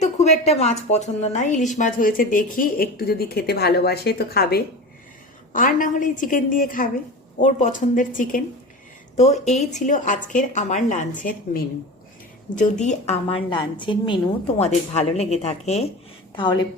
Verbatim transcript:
তো খুব একটা মাছ পছন্দ না, ইলিশ মাছ হয়েছে দেখি একটু যদি খেতে ভালোবাসে তো খাবে, আর না হলে চিকেন দিয়ে খাবে, ওর পছন্দের চিকেন। তো এই ছিল আজকের আমার লাঞ্চের মেনু। যদি আমার লাঞ্চের মেনু তোমাদের ভালো লেগে থাকে তাহলে